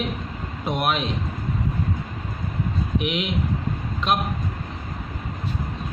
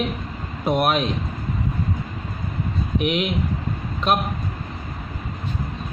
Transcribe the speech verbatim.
toy, A cup,